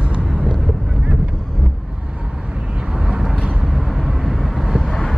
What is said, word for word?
(no speech)